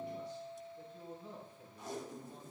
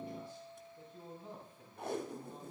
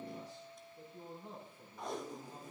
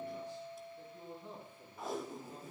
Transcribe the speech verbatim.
that you will not forget.